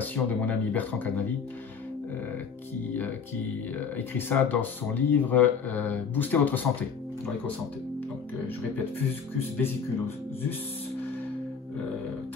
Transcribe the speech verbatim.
de mon ami Bertrand Canali, euh, qui, euh, qui a écrit ça dans son livre euh, « Booster votre santé », dans l'éco-santé. Donc, euh, je répète, Fuscus vesiculosus, euh,